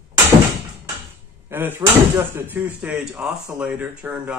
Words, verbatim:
And it's really just a two-stage oscillator turned on.